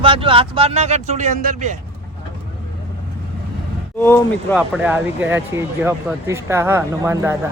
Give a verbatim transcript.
બાજુ હાથ બાર ના કાઢ, થોડી અંદર બે. તો મિત્રો આપણે આવી ગયા છીએ જ્યાં પ્રતિષ્ઠા હા હનુમાન દાદા